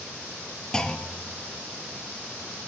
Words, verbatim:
(no speech)